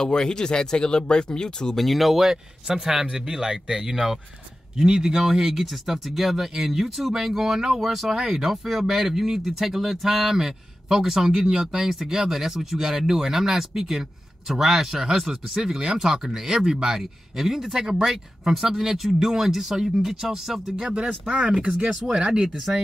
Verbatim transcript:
where he just had to take a little break from YouTube. And you know what? Sometimes it be like that, you know. You need to go ahead and get your stuff together, and YouTube ain't going nowhere. So, hey, don't feel bad if you need to take a little time and focus on getting your things together. That's what you got to do. And I'm not speaking to rideshare hustlers specifically. I'm talking to everybody. If you need to take a break from something that you're doing just so you can get yourself together, that's fine. Because guess what? I did the same.